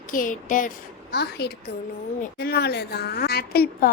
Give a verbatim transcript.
Cater ஆக இருக்கணும். இதனால தான் ஆப்பிள்